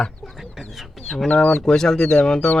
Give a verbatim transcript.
এখন আমার কই চালতে দেয়, এমন তো